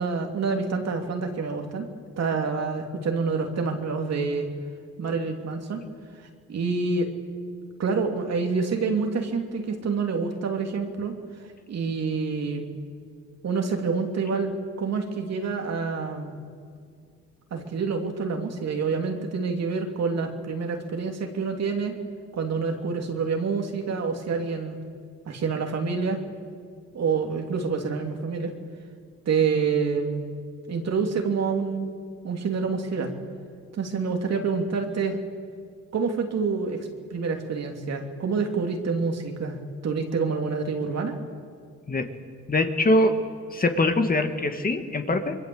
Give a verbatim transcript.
una de mis tantas bandas que me gustan. Estaba escuchando uno de los temas nuevos de Marilyn Manson. Y claro, yo sé que hay mucha gente que esto no le gusta, por ejemplo, y uno se pregunta igual cómo es que llega a adquirir los gustos en la música, y obviamente tiene que ver con las primeras experiencias que uno tiene cuando uno descubre su propia música, o si alguien ajeno a la familia, o incluso puede ser la misma familia, te introduce como a un, un género musical. Entonces me gustaría preguntarte, ¿cómo fue tu ex primera experiencia? ¿Cómo descubriste música? ¿Te uniste como alguna tribu urbana? De, de hecho, se podría considerar que sí, en parte.